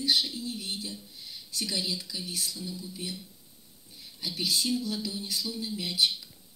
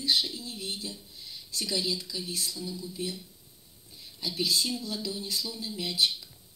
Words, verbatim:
слыша и не видя, сигаретка висла на губе. Апельсин в ладони, словно мячик,